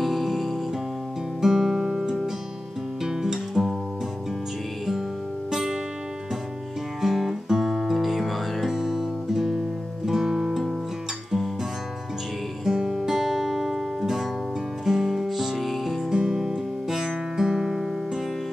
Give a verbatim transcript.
(no speech)